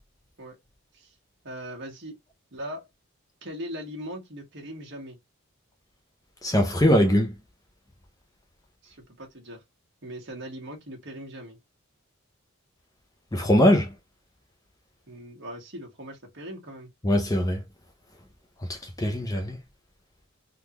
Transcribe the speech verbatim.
Ouais. Euh, vas-y. Là, quel est l'aliment qui ne périme jamais? C'est un fruit ou un légume? Je peux pas te dire. Mais c'est un aliment qui ne périme jamais. Le fromage? Hmm, bah si, le fromage, ça périme quand même. Ouais, c'est vrai. Un truc qui périme jamais.